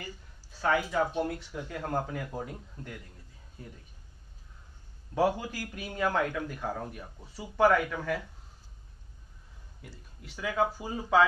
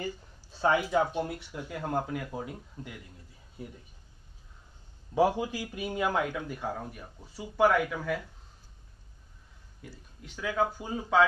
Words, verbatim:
Size आपको mix करके हम अपने अकॉर्डिंग दे देंगे जी। ये देखिए बहुत ही प्रीमियम आइटम दिखा रहा हूँ जी आपको, सुपर आइटम है। ये देखिए इस तरह का फुल